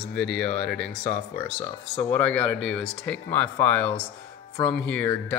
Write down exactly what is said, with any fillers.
video editing software stuff. So what I gotta do is take my files from here down